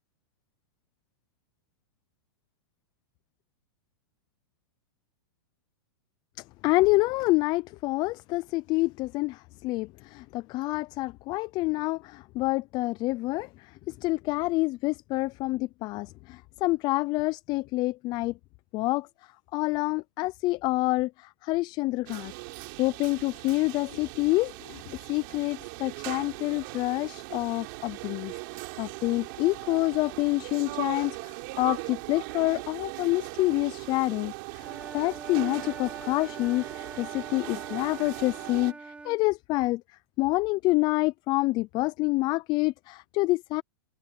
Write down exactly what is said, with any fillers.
And you know, night falls, the city doesn't sleep. The guards are quieter now, but the river still carries whisper from the past. Some travelers take late night walks along Asi or Harishchandra Ghat, hoping to feel the city's secrets, the gentle rush of a breeze, the faint echoes of ancient chants, of the flicker of a mysterious shadow. That's the magic of Kashi. The city is never just seen, it is felt morning to night from the bustling markets to the silent